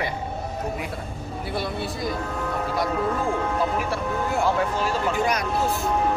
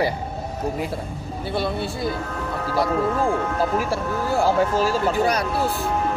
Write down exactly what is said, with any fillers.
Ya, dua puluh liter. Ini kalau ngisi tiga puluh, empat puluh liter. Iya, sampai full itu tujuh ratus.